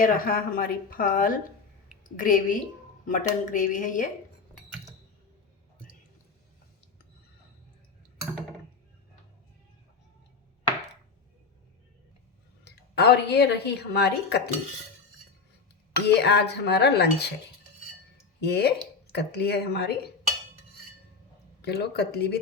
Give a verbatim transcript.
ये रहा हमारी फाल ग्रेवी, मटन ग्रेवी है ये। और ये रही हमारी कतली। ये आज हमारा लंच है। ये कतली है हमारी। चलो कतली भी